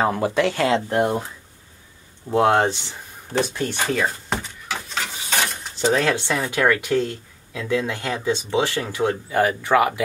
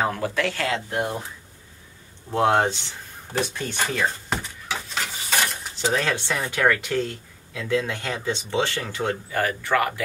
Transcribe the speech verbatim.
Um, what they had, though, was this piece here. So they had a sanitary tee, and then they had this bushing to a, a drop down.